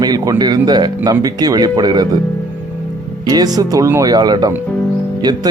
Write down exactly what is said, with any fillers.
மேல் கொண்டிருந்த நம்பிக்கை வெளிப்படுகிறது. இயேசு தொழுநோயாளரிடம் எத்தனை